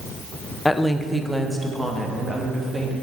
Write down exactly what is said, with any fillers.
At length he glanced upon it, and uttered a faint